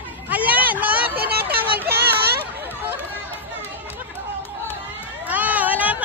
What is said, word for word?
Ayan, no? Tinatawag siya, oh.